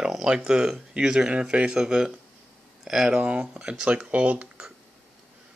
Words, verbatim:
I don't like the user interface of it at all. It's like old